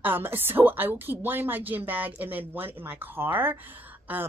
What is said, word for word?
Um, so I will keep one in my gym bag and then one in my car. Um,